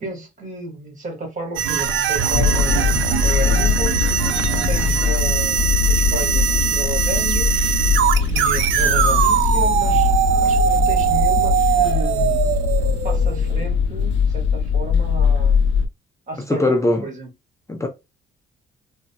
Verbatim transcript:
penso que, de certa forma, por exemplo, tem mais tens na Espanha a Estrela Velha e a Estrela Galícia, mas acho que não tens nenhuma que faça frente, de certa forma, à, à Super Bowl, por exemplo. Epa.